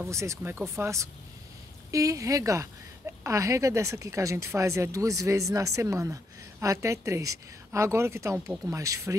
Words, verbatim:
vocês como é que eu faço. E regar. A rega dessa aqui que a gente faz é duas vezes na semana, até três. Agora que está um pouco mais frio,